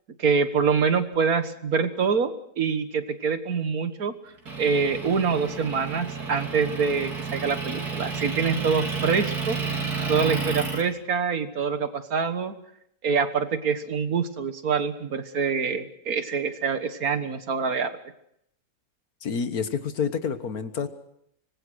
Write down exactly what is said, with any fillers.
que por lo menos puedas ver todo y que te quede como mucho eh, una o dos semanas antes de que salga la película. Así tienes todo fresco, toda la historia fresca y todo lo que ha pasado. Eh, aparte que es un gusto visual verse ese, ese, ese anime, esa obra de arte. Sí, y es que justo ahorita que lo comentas,